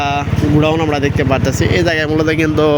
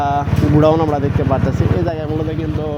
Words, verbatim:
Godown আমরা দেখতে পারতেছি। এই জায়গায় মূলত কিন্তু